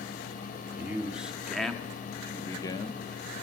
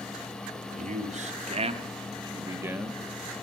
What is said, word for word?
Use stamp again.